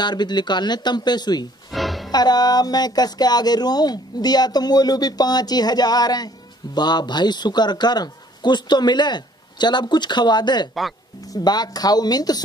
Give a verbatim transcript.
यार भी निकालने तम पे सुई। अरे मैं कस के आगे रू, दिया तो मोलू भी पाँच ही हजार है। बा भाई शुक्र कर, कुछ तो मिले। चल अब कुछ खवा दे। बा खाऊ मिन तो